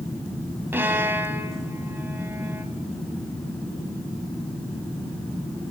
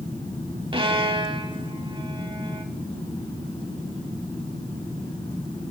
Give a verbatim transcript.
(no speech)